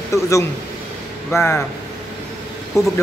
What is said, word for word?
tự dùng và khu vực điều